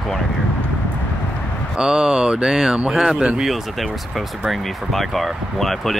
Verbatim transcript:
corner here. Oh damn! What Those happened? Were the wheels that they were supposed to bring me for my car when I put in.